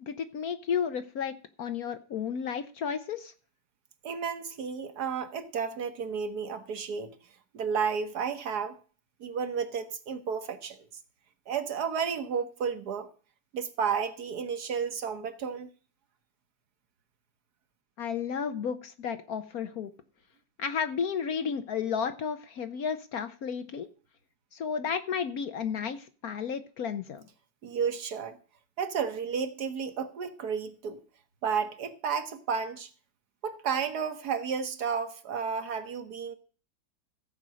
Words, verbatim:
Did it make you reflect on your own life choices? Immensely, uh, it definitely made me appreciate the life I have, even with its imperfections. It's a very hopeful book, despite the initial somber tone. I love books that offer hope. I have been reading a lot of heavier stuff lately, so that might be a nice palate cleanser. You should. It's a relatively a quick read too, but it packs a punch. What kind of heavier stuff uh, have you been?